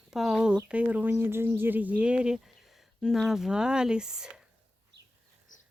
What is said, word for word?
Паоло Пейрони Джиндерьери, Навалис.